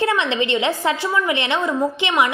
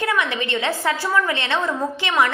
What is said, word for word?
நம்ம அந்த வீடியோல சற்று முன் வெளியான ஒரு முக்கியமான